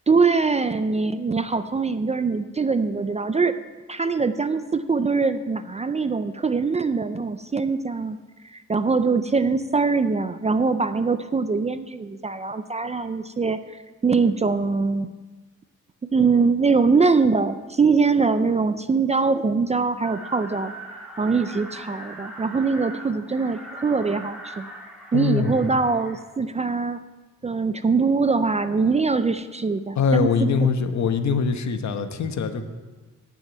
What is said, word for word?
对，你你好聪明，就是你这个你都知道，就是它那个姜丝兔，就是拿那种特别嫩的那种鲜姜，然后就切成丝儿一样，然后把那个兔子腌制一下，然后加上一些那种嗯那种嫩的新鲜的那种青椒、红椒还有泡椒，然后一起炒的，然后那个兔子真的特别好吃。你以后嗯。到四川，嗯，成都的话，你一定要去试一下哎，我姜丝兔。一定会去，我一定会去试一下的。听起来就